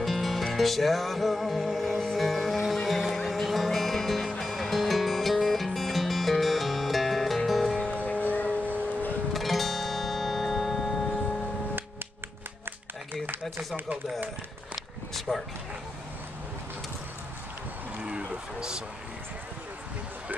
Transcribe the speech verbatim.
shadow Thank you. That's a song called uh, Spark. Beautiful, sunny.